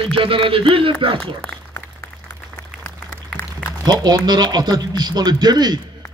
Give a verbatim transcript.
Generali William Bedford. Ha onlara Atatürk düşmanı demeyin.